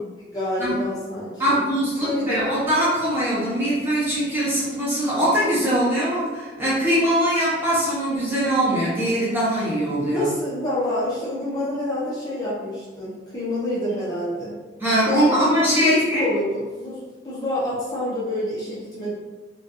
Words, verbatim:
Galiba Ham, sanki. ham buzluk Öyle ve o değil. daha kolay olur. Milföy çünkü ısıtması da o da güzel oluyor ama e, kıymalı yapmazsan o güzel olmuyor. Diğeri daha iyi oluyor. Nasıl? Valla işte o gün bana herhalde şey yapmıştın. Kıymalıydı herhalde. Ha, o, Onun ama için şey buzlu olurdu. Buz, buzluğa atsam da böyle işe gitme